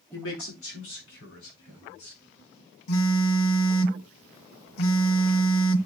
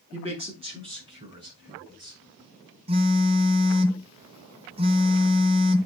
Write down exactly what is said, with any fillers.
He makes it too secure as a candidate.